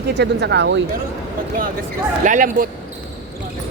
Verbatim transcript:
Kitsa dun sa kahoy. Pero pag gumagasgas, lalambot.